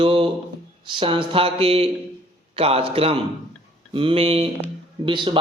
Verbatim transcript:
जो संस्था के कार्यक्रम में विश्व